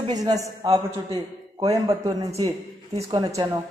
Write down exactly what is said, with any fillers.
Business opportunity Coimbatore నుంచి తీసుకొని వచ్చాను.